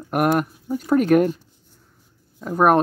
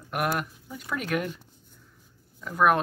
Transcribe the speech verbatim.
Uh, looks pretty good. Overall,